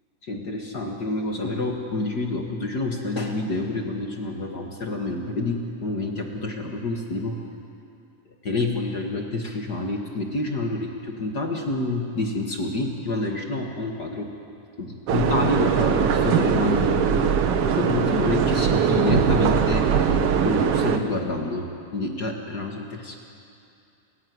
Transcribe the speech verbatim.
Sì, è interessante come cosa, però come dicevi tu, appunto, ci sono questi paesi europei, pure quando sono andato a Amsterdam e Londra, vedi monumenti, appunto, c'erano proprio questi tipo telefoni, tra virgolette, speciali, che tu ti metti vicino all'orecchio, puntavi su dei sensori, tipo andavi vicino a un quadro, puntavi questo telefono sul all'orecchio e sentivi direttamente quello che stavi guardando, quindi già era una sorta di